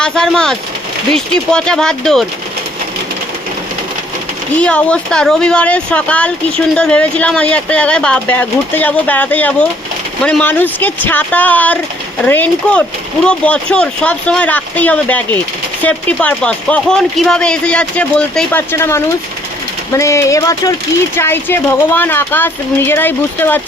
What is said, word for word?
আষাঢ় মাস, বৃষ্টি পচা ভাদ্র, কি অবস্থা। রবিবারের সকাল কি সুন্দর ভেবেছিলাম আজ একটা জায়গায় ঘুরতে যাব, বেড়াতে যাব, মানে মানুষকে ছাতা আর রেনকোট পুরো বছর সব সময় রাখতেই হবে ব্যাগে, সেফটি পারপাস। কখন কিভাবে এসে যাচ্ছে বলতেই পারছে না মানুষ। মানে এবছর কি চাইছে ভগবান আকাশ নিজেরাই বুঝতে পারছে।